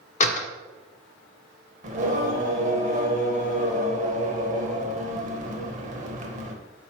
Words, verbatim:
(no speech)